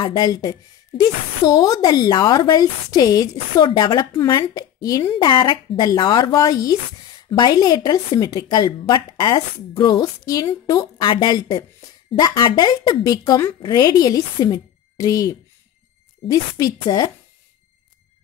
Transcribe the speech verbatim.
adult. This so the larval stage, so development indirect, the larva is bilateral symmetrical, but as grows into adult, the adult become radially symmetry. This picture